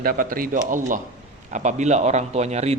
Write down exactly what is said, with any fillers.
dapat ridho Allah apabila orang tuanya ridho.